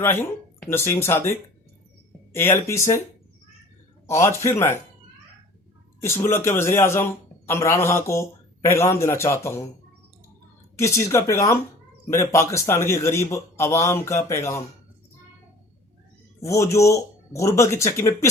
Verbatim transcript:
Rahim Naseem Sadiq A L P से आज फिर मैं इस मुल्क के वज़ीर आज़म इमरान खान को पैगाम देना चाहता हूँ। किस चीज़ का पैगाम? मेरे पाकिस्तान की गरीब आवाम का पैगाम। वो जो गुर्बत की चक्की में